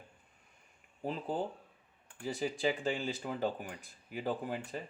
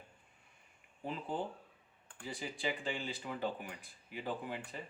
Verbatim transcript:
उनको जैसे check the enlistment documents, ये डॉक्यूमेंट्स है,